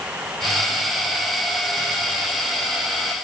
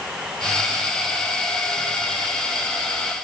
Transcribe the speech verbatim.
(no speech)